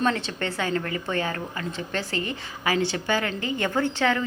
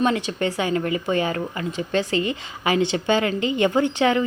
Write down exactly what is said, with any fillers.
అని చెప్పేసి ఆయన వెళ్ళిపోయారు అని చెప్పేసి ఆయన చెప్పారండి. ఎవరిచ్చారు